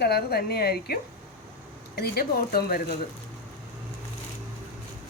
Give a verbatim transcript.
Colour തന്നെയായിരിക്കും ഇതിൻ്റെ bottom വരുന്നത്.